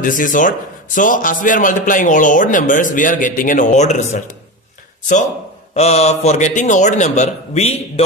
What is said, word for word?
This is odd. So as we are multiplying all odd numbers, we are getting an odd result. So uh, for getting odd number, we don't